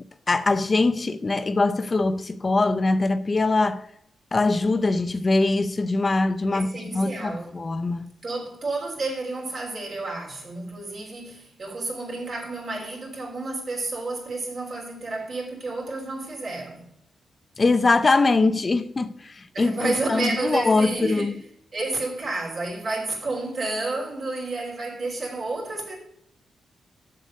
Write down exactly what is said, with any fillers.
A, a gente, né, igual você falou, o psicólogo, né, a terapia, ela, ela ajuda a gente a ver isso de uma, de uma outra Essencial. forma. To- Todos deveriam fazer, eu acho. Inclusive, eu costumo brincar com meu marido que algumas pessoas precisam fazer terapia porque outras não fizeram. Exatamente. É mais ou Encontrando menos o outro. esse, esse o caso. Aí vai descontando e aí vai deixando outras